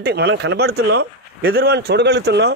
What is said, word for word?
మనం కనబడుతున్నాం, ఎదురువాడిని చూడగలుగుతున్నాం,